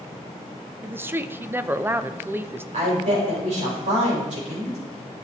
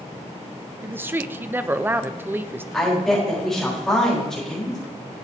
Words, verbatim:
In the street, he never allowed him to leave his... I bet that we shall find chickens.